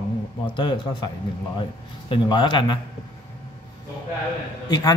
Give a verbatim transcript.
มอเตอร์ก็ใส่หนึ่งร้อยเป็นหนึ่งร้อยแล้วกันนะอีกอัน